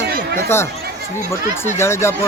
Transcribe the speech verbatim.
તથા શ્રી બટુકસિંહ જાડેજા પણ